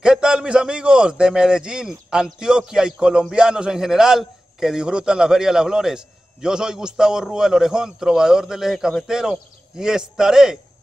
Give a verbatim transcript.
¿Qué tal, mis amigos de Medellín, Antioquia y colombianos en general que disfrutan la Feria de las Flores? Yo soy Gustavo Rúa el Orejón, trovador del Eje Cafetero, y estaré